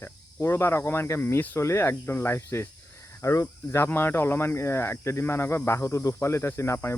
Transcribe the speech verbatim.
ক'ৰবাত অকণমানকৈ মিছ চলি একদম লাইফ চেছ। আৰু জাপ মাৰোঁতে অলপমান কেইদিনমান আগত বাহুটো দুখ পালোঁ, এতিয়া চিনা পানী